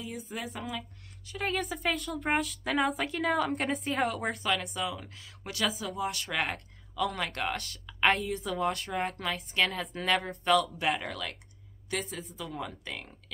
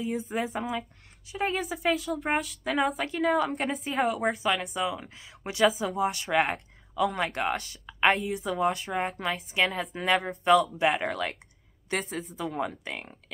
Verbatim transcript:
use this. I'm like, should I use a facial brush? Then I was like, you know, I'm gonna see how it works on its own with just a wash rag. Oh my gosh, I use a wash rag. My skin has never felt better. Like, this is the one thing.